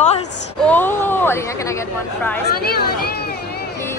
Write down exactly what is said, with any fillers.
Oh, Alina, can I get one fries?